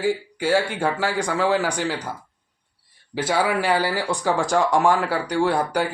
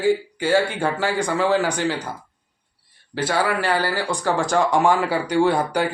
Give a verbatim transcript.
किया कि घटना के समय वह नशे में था। विचारण न्यायालय ने उसका बचाव अमान्य करते हुए हत्या